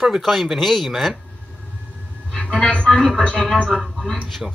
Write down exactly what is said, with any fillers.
probably can't even hear you, man. The next time you put your hands on a woman, sure.